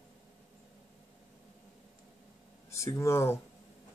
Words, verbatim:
сигнал